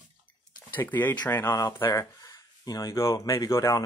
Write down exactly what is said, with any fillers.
take the A train on up there. You know, you go maybe go down